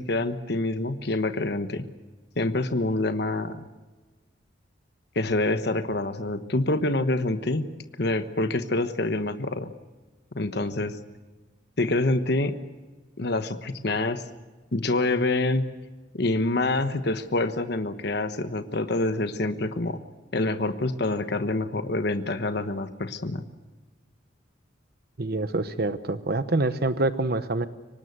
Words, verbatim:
queda en ti mismo, ¿quién va a creer en ti? Siempre es como un lema que se debe estar recordando. O sea, tú propio no crees en ti, ¿cre- ¿por qué esperas que alguien más lo haga? Entonces, si crees en ti, las oportunidades llueven y más si te esfuerzas en lo que haces. O sea, tratas de ser siempre como el mejor, pues para sacarle mejor ventaja a las demás personas. Y eso es cierto. Voy a tener siempre como esa